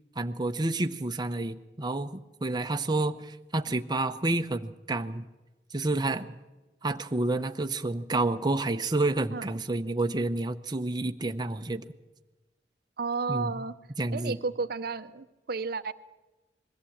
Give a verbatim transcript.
韩国，就是去釜山而已。然后回来，他说他嘴巴会很干，就是他他涂了那个唇膏了过后还是会很干，嗯，所以你我觉得你要注意一点那我觉得，嗯，哦，诶，你这样子。姑姑刚刚回来。